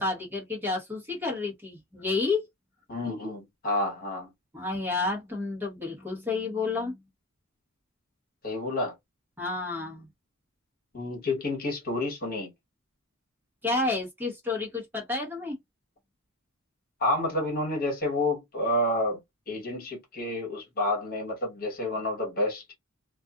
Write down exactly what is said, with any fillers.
शादी करके जासूसी कर रही थी, यही? हाँ हाँ हाँ यार, तुम तो बिल्कुल सही बोला। सही बोला? हाँ। क्योंकि इनकी स्टोरी सुनी। क्या है इसकी स्टोरी, कुछ पता है तुम्हें? हाँ मतलब इन्होंने जैसे वो एजेंटशिप के उस बाद में, मतलब जैसे वन ऑफ द बेस्ट